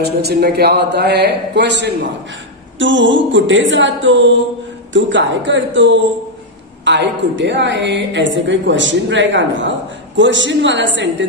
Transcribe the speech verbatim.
प्रश्न चिन्ह क्या होता है? Question mark. तू कुठे जातो? तू काय करतो? आई कुठे आहे? ऐसे कोई क्वेश्चन रहेगा ना. क्वेश्चन वाला सेंटेंस